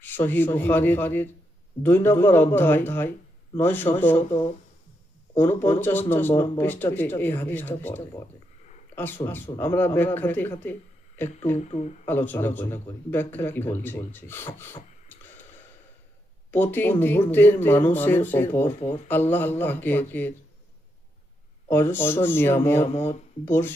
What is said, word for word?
সহিহ বুখারীর দুই নম্বর অধ্যায় নয়শত উনপঞ্চাশ নম্বর পৃষ্ঠাতে এই হাদিসটা পড়ে। আসুন আমরা ব্যাখ্যাতে একটু আলোচনা করি। ব্যাখ্যা কি বলছে? প্রতি মুহূর্তের মানুষের উপর আল্লাহ পাকের অজস্র নিয়ামত বর্ষিত